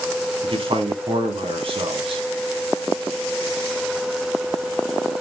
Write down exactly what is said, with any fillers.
We could find a corner by ourselves.